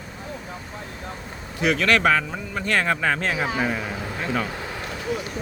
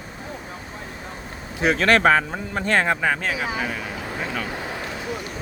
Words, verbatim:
ถือกอยู่ในบานมันมันแห้งครับน้ำแห้งครับพี่น้อง